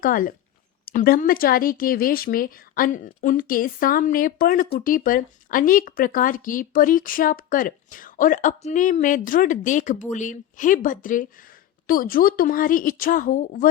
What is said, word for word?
काल ब्रह्मचारी के वेश में अन, उनके सामने पर्णकुटी पर अनेक प्रकार की परीक्षा कर और अपने में दृढ़ देख बोले, हे भद्रे, तो जो तुम्हारी इच्छा हो वह